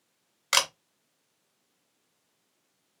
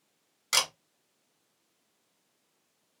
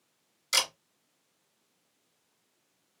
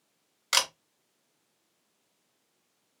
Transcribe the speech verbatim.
(no speech)